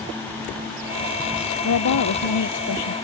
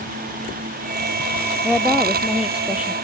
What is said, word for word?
Rada was my expression.